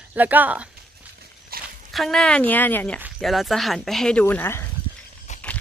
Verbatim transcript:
แล้วก็ข้างหน้านี้เนี่ยเนี่ยเดี๋ยวเราจะหันไปให้ดูนะ